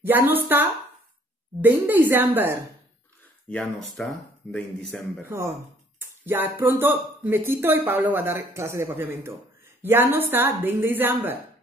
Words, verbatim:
Ja no sta din diciembre. Ya no está de en diciembre. Oh, ya pronto me quito y Pablo va a dar clase de papiamento. Ya no está de en diciembre.